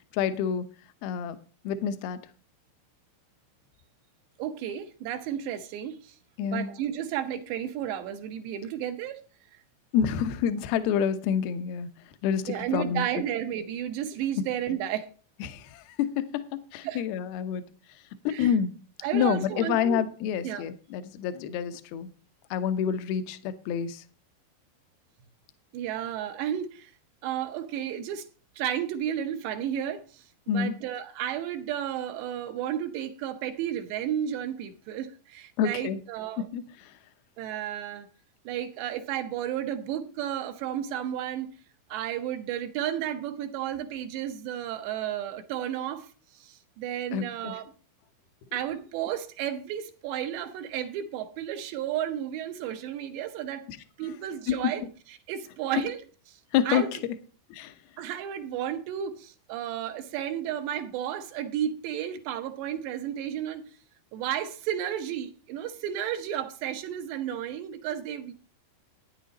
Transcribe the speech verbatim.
try to uh, witness that. Okay, that's interesting. Yeah. But you just have like twenty-four hours. Would you be able to get there? Exactly what I was thinking. Yeah. Yeah, Logistical and you'd problem. die there maybe. You just reach there and die. Yeah, I would. I will No, also but if want I to. have, yes, Yeah. yes, that's that's that is true. I won't be able to reach that place. Yeah, and uh, okay, just trying to be a little funny here, but Mm. uh, I would uh, uh, want to take a petty revenge on people. Like, Okay. uh, uh, like uh, if I borrowed a book uh, from someone, I would uh, return that book with all the pages uh, uh, torn off. Then Okay. uh, I would post every spoiler for every popular show or movie on social media so that people's joy is spoiled. I Okay. I would want to uh, send uh, my boss a detailed PowerPoint presentation on why synergy, you know, synergy obsession is annoying because they